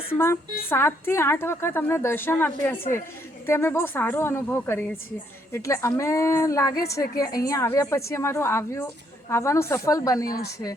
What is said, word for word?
માં સાતથી આઠ વખત અમને દર્શન આપ્યા છે તે અમે બહુ સારો અનુભવ કરીએ છીએ. એટલે અમે લાગે છે કે અહીંયા આવ્યા પછી અમારું આવ્યું આવવાનું સફળ બન્યું છે.